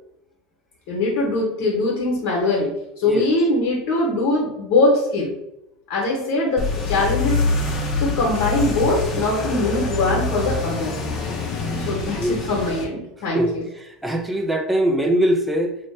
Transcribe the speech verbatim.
You need to do th- do things manually. So we Yes. need to do both skill. As I said, the challenge is to combine both, not to lose one for the other. So that's it from my end. Thank you. Actually, that time men will say